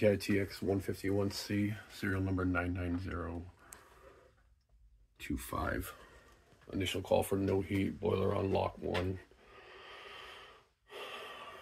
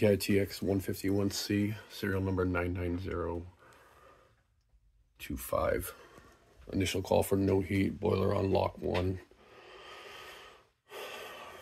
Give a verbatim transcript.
P I T X one fifty-one C, serial number nine nine zero two five. Initial call for no heat, boiler on lock one.